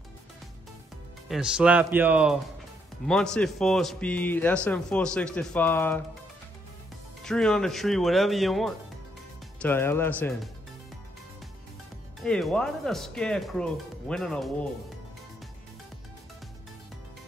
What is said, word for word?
and slap y'all Muncie four speed, S M four sixty-five, tree on the tree, whatever you want to L S N. Hey, why did a scarecrow win an award?